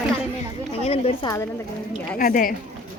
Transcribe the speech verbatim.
അങ്ങനെ എന്തൊരു സാധനം. അതെ,